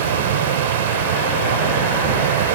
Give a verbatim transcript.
(no speech)